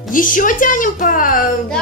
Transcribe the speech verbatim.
Еще тянем по... Да.